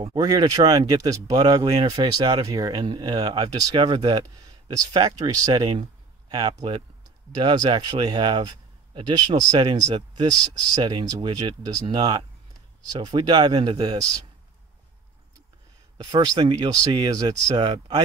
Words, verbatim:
We're here to try and get this butt ugly interface out of here, and uh, I've discovered that this factory setting applet does actually have additional settings that this settings widget does not. So if we dive into this, the first thing that you'll see is it's uh, I